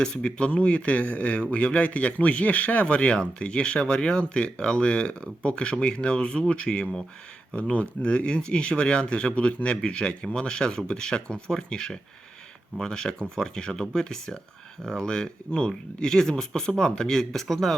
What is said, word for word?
Ви собі плануєте, уявляєте, як, ну є ще варіанти, є ще варіанти, але поки що ми їх не озвучуємо. Ну, інші варіанти вже будуть не бюджетні. Можна ще зробити ще комфортніше, можна ще комфортніше добитися, але, ну, і різними способами, там є безскладна